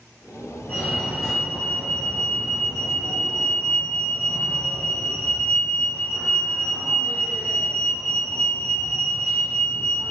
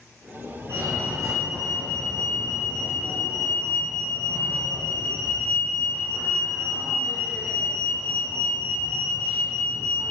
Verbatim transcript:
(no speech)